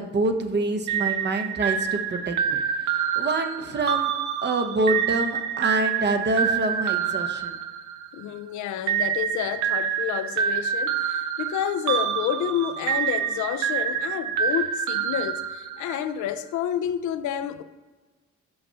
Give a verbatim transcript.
both ways my mind tries to protect me. One from uh, boredom and other from exhaustion. Mhm. Yeah, that is a thoughtful observation because uh, boredom and exhaustion are both signals, and responding to them